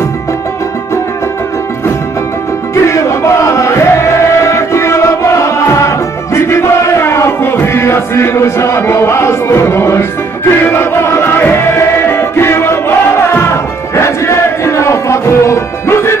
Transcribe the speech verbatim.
Assim nos chamam aos porões. Quilombola, ê, quilombola, é direito e não favor.